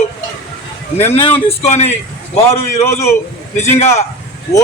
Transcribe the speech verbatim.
నిర్ణయం తీసుకొని వారు ఈరోజు నిజంగా